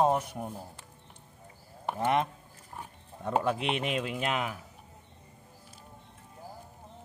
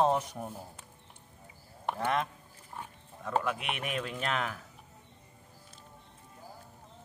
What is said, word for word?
Ngono. Ya. Taruh lagi nih wingnya.